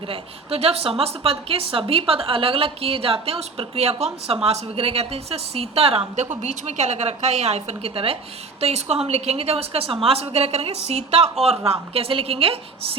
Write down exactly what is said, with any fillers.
विग्रह। तो जब समस्त पद के सभी पद अलग अलग किए जाते हैं उस प्रक्रिया को हम समास विग्रह कहते हैं। जैसे सीताराम, देखो बीच में क्या लगा रखा है, ये हाइफन की तरह, तो इसको हम लिखेंगे जब इसका समास विग्रह करेंगे सीता और राम, कैसे लिखेंगे,